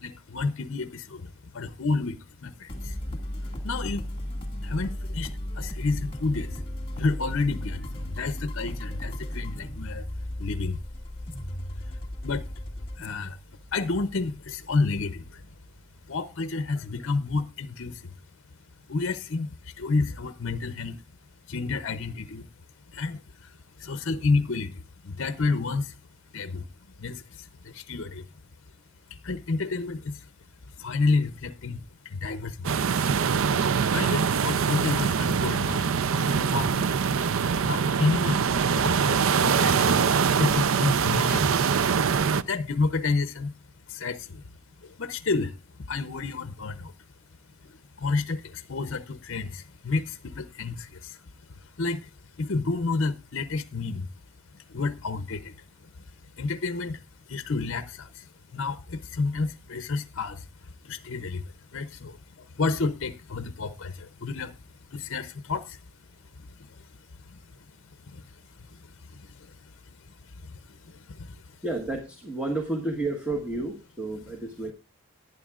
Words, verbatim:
like one T V episode for a whole week with my friends. Now you haven't finished a series in two days. You're already behind. That's the culture, that's the trend like we're living. But uh, I don't think it's all negative. Pop culture has become more inclusive. We are seeing stories about mental health, gender identity, and social inequality that were once taboo, means it's like stereotype. And entertainment is finally reflecting diverse voices. Earlier, pop culture was controlled from the top. Now anyone that democratization excites me. But still, I worry about burnout. Constant exposure to trends makes people anxious. Like, if you don't know the latest meme, you are outdated. Entertainment is to relax us. Now, it sometimes pressures us to stay relevant, right? So, what's your take about the pop culture? Would you like to share some thoughts? Yeah, that's wonderful to hear from you. So it is like